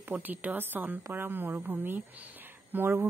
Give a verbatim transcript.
পতিত চনপৰা মৰুভূমি মৰুভূমি